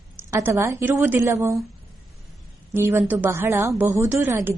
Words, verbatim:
ಅಥವಾ ಇರುವುದಿಲ್ಲವೋ? ನೀವಂತೂ ಬಹಳ ಬಹುದೂರಾಗಿದ್ದೀರಿ.